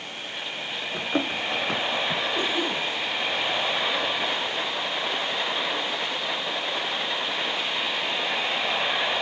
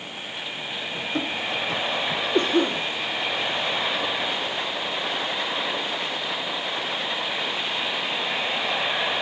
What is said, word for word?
(no speech)